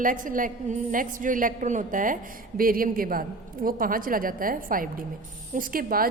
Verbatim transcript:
Next जो electron होता है बेरियम के बाद वो कहाँ चला जाता है फाइव डी में। उसके बाद